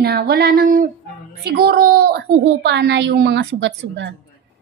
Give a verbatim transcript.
Na wala nang siguro huhupa na yung mga sugat-sugat.